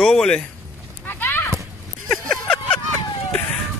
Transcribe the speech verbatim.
¿Cómo le? ¡Acá!